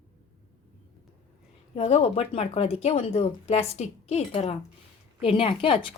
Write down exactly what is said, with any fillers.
ಇವಾಗ ಒಬ್ಬಟ್ಟು ಮಾಡ್ಕೊಳ್ಳೋದಕ್ಕೆ ಒಂದು ಪ್ಲಾಸ್ಟಿಕ್ಗೆ ಈ ಥರ ಎಣ್ಣೆ ಹಾಕಿ ಹಚ್ಕೊ